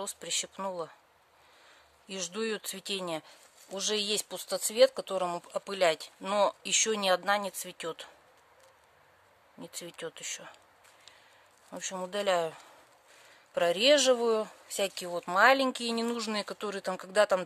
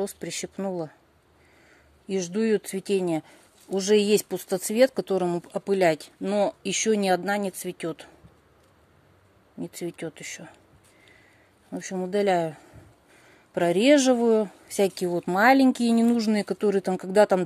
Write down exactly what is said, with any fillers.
Роз прищипнула. И жду ее цветения. Уже есть пустоцвет, которому опылять, но еще ни одна не цветет. Не цветет еще. В общем, удаляю. Прореживаю. Всякие вот маленькие ненужные, которые там, когда там